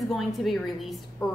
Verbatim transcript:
going to be released early.